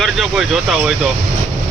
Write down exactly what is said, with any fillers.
કરજો કોઈ જોતા હોય તો.